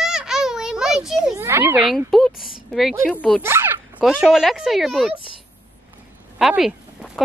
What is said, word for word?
I'm wearing my shoes. You're wearing boots. Very cute boots. Go show Alexa your boots. Happy.